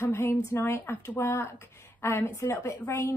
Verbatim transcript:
come home tonight after work. Um, it's a little bit rainy